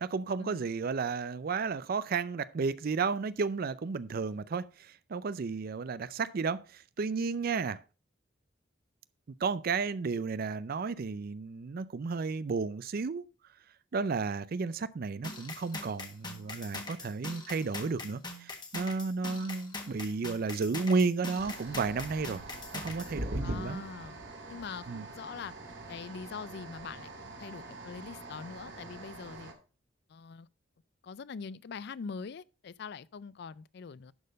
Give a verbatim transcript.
Nó cũng không có gì, gọi là, quá là khó khăn, đặc biệt gì đâu, nói chung là cũng bình thường mà thôi, đâu có gì, gọi là, đặc sắc gì đâu. Tuy nhiên nha, có một cái điều này nè, nói thì nó cũng hơi buồn một xíu, đó là cái danh sách này nó cũng không còn, gọi là, có thể thay đổi được nữa. Nó nó bị, gọi là, giữ nguyên ở đó cũng vài năm nay rồi, nó không có thay đổi nhiều lắm. À, nhưng mà Ừm. không rõ là cái lý do gì mà bạn lại thay đổi cái playlist đó nữa? Tại vì bây giờ thì, ờ, có rất là nhiều những cái bài hát mới ấy, tại sao lại không còn thay đổi nữa?